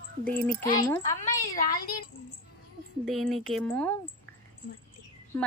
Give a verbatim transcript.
దీనికేమో దీనికేమో